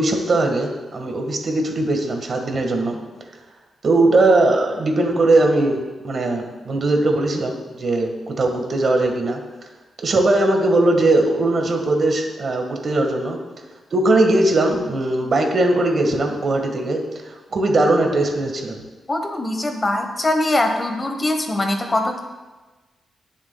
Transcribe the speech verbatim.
দুই সপ্তাহ আগে আমি অফিস থেকে ছুটি পেয়েছিলাম সাত দিনের জন্য। তো ওটা ডিপেন্ড করে আমি মানে বন্ধুদেরকে বলেছিলাম যে কোথাও ঘুরতে যাওয়া যায় কিনা। তো সবাই আমাকে বললো যে অরুণাচল প্রদেশ ঘুরতে যাওয়ার জন্য। তো ওখানে গিয়েছিলাম, বাইক রাইড করে গিয়েছিলাম গুয়াহাটি থেকে। খুবই দারুণ একটা এক্সপিরিয়েন্স ছিল। ও তুমি নিজে বাইক চালিয়ে এত দূর গিয়েছো, মানে এটা কত